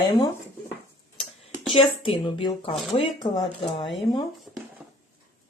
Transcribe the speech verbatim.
Частину білка викладаємо